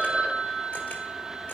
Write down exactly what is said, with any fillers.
(no speech)